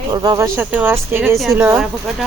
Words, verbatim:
ওর বাবার সাথেও আজকে গেছিল।